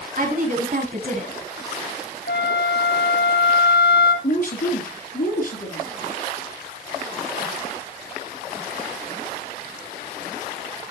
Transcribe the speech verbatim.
I believe it was that that did it. No, she didn't. Really, she didn't.